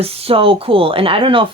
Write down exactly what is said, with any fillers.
So cool. And I don't know if